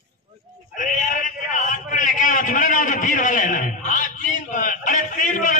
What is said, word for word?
अरे यार तेरा हाथ पर क्या हाथ में ना तो तीन वाले है ना। हाँ तीन बार। अरे तीन बार